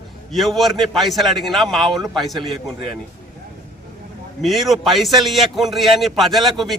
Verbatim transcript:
ఎవరిని పైసలు అడిగినా మా వాళ్ళు పైసలు ఇవ్వకుండ్రి అని. మీరు పైసలు ఇవ్వకుండ్రి అని ప్రజలకు